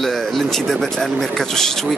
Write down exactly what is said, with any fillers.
الانتدابات الان الميركاتو الشتوي